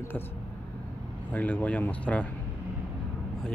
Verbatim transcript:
Ahí les voy a mostrar.